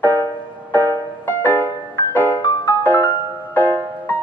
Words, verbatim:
(no speech)